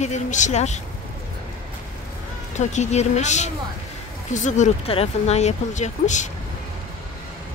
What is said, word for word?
çevirmişler. TOKİ girmiş. Kuzu Grup tarafından yapılacakmış.